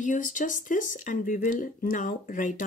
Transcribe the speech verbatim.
Use just this and we will now write